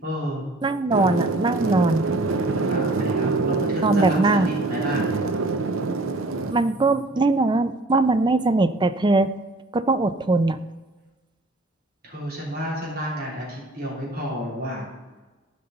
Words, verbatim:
เออนั่งนอนอ่ะนั่งนอนครับเป็นครับเราก็นอนถึงจะแบบนั่งหลับสนิทไหมล่ะมันก็แน่นอนว่ามันไม่สนิทแต่เธอก็ต้องอดทนอ่ะเธอฉันว่าฉันลางานอาทิตย์เดียวไม่พอแล้วว่ะ